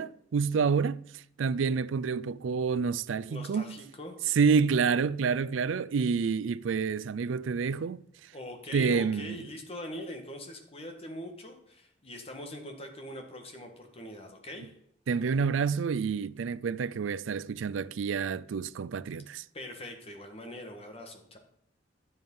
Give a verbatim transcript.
justo ahora. También me pondré un poco nostálgico. Nostálgico. Sí, claro, claro, claro. Y, y pues, amigo, te dejo. Ok, Te, ok, listo Daniel, entonces cuídate mucho y estamos en contacto en una próxima oportunidad, ¿ok? te envío un abrazo y ten en cuenta que voy a estar escuchando aquí a tus compatriotas. Perfecto, de igual manera, un abrazo, chao.